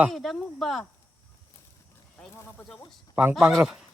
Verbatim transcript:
Ah. Dangog ba? Paingon na po sa bus. Pang-pang ra.